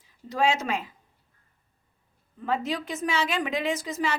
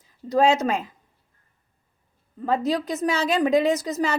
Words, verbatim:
द्वैत में। मध्ययुग किस में आ गया, मिडिल एज किस में आ